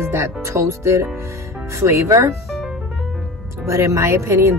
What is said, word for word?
that toasted flavor. But in my opinion,